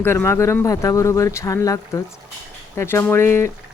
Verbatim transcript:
गरमागरम भाताबरोबर छान लागतंच. त्याच्यामुळे